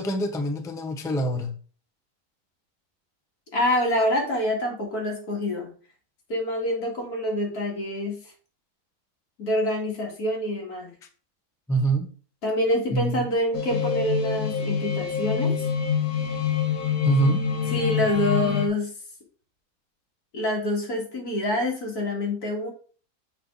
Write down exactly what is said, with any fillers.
Depende, también depende mucho de la hora. Ah, la hora todavía tampoco lo he escogido. Estoy más viendo como los detalles de organización y demás. Ujú. También estoy Mm, pensando en qué poner en las invitaciones. ujú. Si los dos, las dos festividades o solamente una.